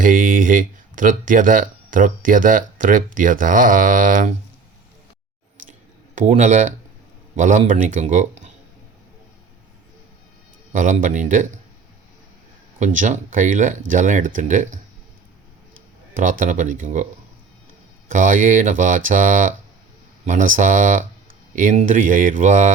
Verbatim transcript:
ಧೈಹಿ ತೃತ್ಯದ ತೃಪ್ತ್ಯದ ತೃಪ್ತ್ಯದ. பூனலை வலம் பண்ணிக்கோங்கோ. வலம் பண்ணிட்டு கொஞ்சம் கையில் ஜலம் எடுத்துட்டு பிரார்த்தனை பண்ணிக்கோங்கோ. காயேன வாச்சா மனசா இந்திரியைர்வா